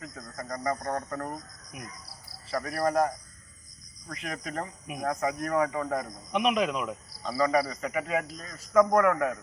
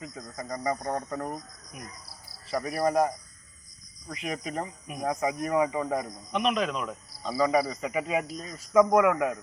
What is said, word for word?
സംഘടനാ പ്രവർത്തനവും ശബരിമല വിഷയത്തിലും ഞാൻ സജീവമായിട്ട് ഉണ്ടായിരുന്നു. അന്നുണ്ടായിരുന്നു അവിടെ അന്നുണ്ടായിരുന്നു സെക്രട്ടേറിയറ്റിൽ ഇഷ്ടം പോലെ ഉണ്ടായിരുന്നു.